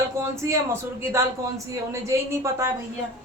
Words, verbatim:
कौन सी है, मसूर की दाल कौन सी है, उन्हें यही नहीं पता है भैया।